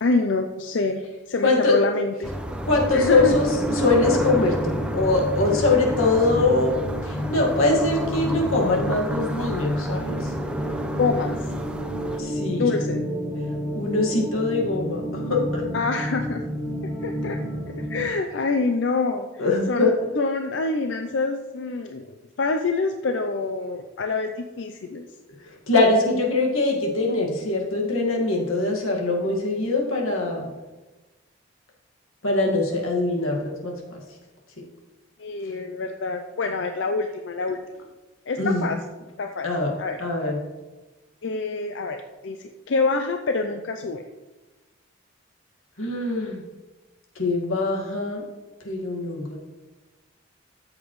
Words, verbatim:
Ay, no sé, se me cerró ¿Cuánto- la mente. ¿Cuántos osos sueles comer tú? O, o sobre todo, no, puede ser que lo coman más los niños, ¿sabes? Gomas, Sí, dulce. un osito de goma. Ah, ay, no. Son, son adivinanzas mm, fáciles, pero a la vez difíciles. Claro, es que yo creo que hay que tener cierto entrenamiento de hacerlo muy seguido para, para no sé, adivinarlas más fácil. Sí. Y es verdad. Bueno, a ver, la última, la última. Está fácil, está fácil. A A, ver, a ver. eh, a ver, dice, que baja pero nunca sube. Que baja, pero nunca.